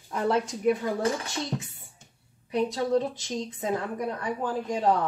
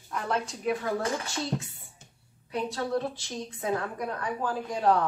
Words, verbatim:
I like to give her little cheeks, paint her little cheeks, and I'm gonna, I want to get a